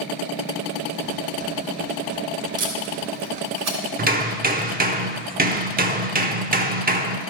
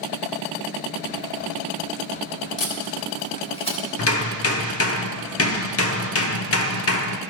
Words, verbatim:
(no speech)